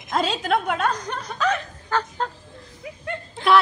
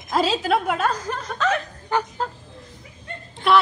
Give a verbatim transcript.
अरे इतना बड़ा